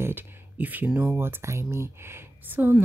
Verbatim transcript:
if you know what I mean. So